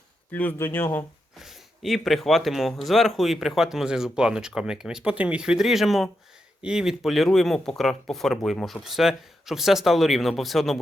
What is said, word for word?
плюс до нього. І прихватимо зверху, і прихватимо знизу планочками якимись. Потім їх відріжемо і відполіруємо, пофарбуємо, щоб все, щоб все стало рівно, бо все одно